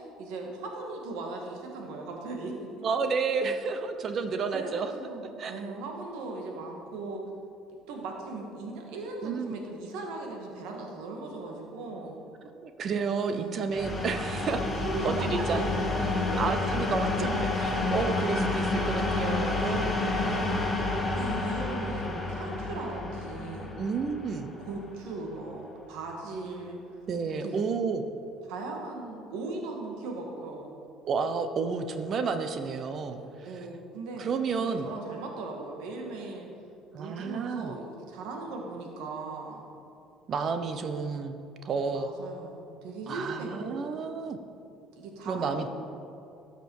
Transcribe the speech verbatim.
이제 화분이 더 많아지기 시작한 거예요, 갑자기. 어, 네. 점점 늘어났죠. 네, 화분도 이제 많고 또 마침 이 년 일 년 전쯤에 또 음. 이사를 하게 되면서 베란다가 더 넓어져 가지고 그래요. 이참에 어디를 짜 아 기회가 왔죠. 어 그럴 수도 있을 것 같아요. 음. 고추, 뭐 바질 네. 오. 다양한 오이도 한번 키워 봤고요. 와. 오 정말 많으시네요. 네. 근데 근데 저랑 그러면 잘 맞더라고요. 매일매일 물 주면서 아. 이렇게 자라는 걸 보니까 마음이 좀 더 맞아요. 되게 힐링돼요. 아. 이게 그런 마음이 작은